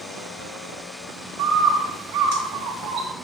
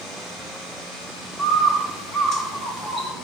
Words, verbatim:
(no speech)